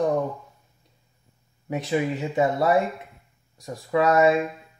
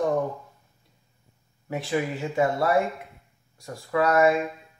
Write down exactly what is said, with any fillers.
So make sure you hit that like, subscribe,